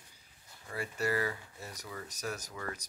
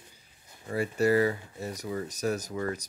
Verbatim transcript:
Right there is where it says where it's